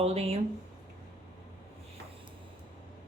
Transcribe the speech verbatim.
Paulinho.